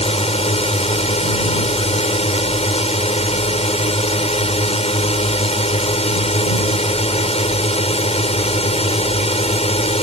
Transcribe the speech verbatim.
(no speech)